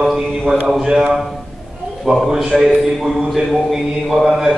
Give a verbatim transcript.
والأوجاع وكل شيء في بيوت المؤمنين وأماكن